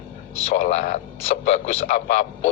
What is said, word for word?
sholat sebagus apapun